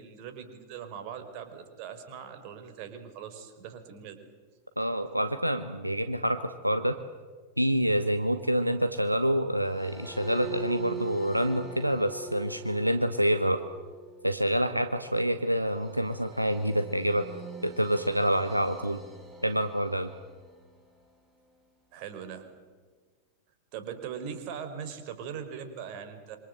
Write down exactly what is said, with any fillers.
الراب الجديد اللي مع بعض بتاع بدأت أسمع الأغنية اللي تعجبني خلاص دخلت في دماغي. اه وعلى فكرة أنا بيعجبني حركة في الحوار ده. في زي مود كده إن أنت تشغله، آه، هيشغلك أغاني برضه راندوم كده بس مش من اللي أنت مسيبها بقى. فشغالك حاجة عشوائية كده، ممكن مثلا حاجة جديدة تعجبك تقدر تشغلها عليك على طول. بحب أنا الحوار ده. حلو ده. طب أنت ليك بقى ماشي، طب غير الراب بقى يعني أنت